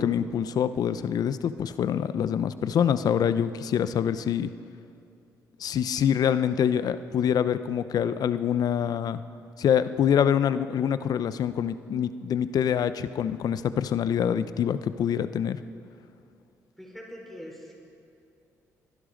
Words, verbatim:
que me impulsó a poder salir de esto, pues fueron la, las demás personas. Ahora yo quisiera saber si, si, si realmente hay, pudiera haber como que alguna, si hay, pudiera haber una, alguna correlación con mi, mi, de mi T D A H con, con esta personalidad adictiva que pudiera tener.